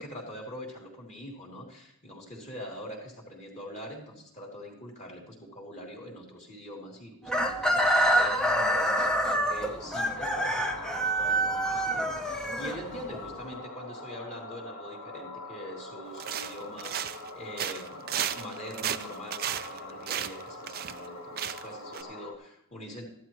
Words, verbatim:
que trato de aprovecharlo con mi hijo, ¿no? Digamos que en su edad ahora que está aprendiendo a hablar, entonces trato de inculcarle pues vocabulario en otros idiomas y justamente como esa parte eh, simple para que él aprenda en otros idiomas. Y él entiende justamente cuando estoy hablando en algo diferente que es su, su idioma eh, materno, normal, en el día a día que es español. Entonces, pues eso ha sido un incentivo